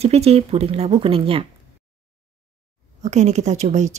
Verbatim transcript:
C P C puding labu kuningnya. Oke, ini kita coba